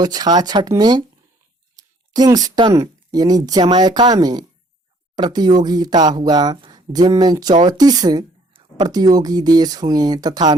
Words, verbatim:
छाछठ में किंगस्टन यानी जमैका में प्रतियोगिता हुआ, जिनमें चौंतीस प्रतियोगी देश हुए तथा